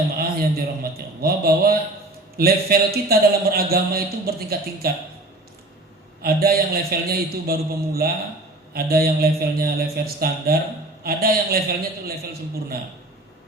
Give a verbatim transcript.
Jamaah yang dirahmati Allah, bahwa level kita dalam beragama itu bertingkat-tingkat. Ada yang levelnya itu baru pemula, ada yang levelnya level standar, ada yang levelnya itu level sempurna.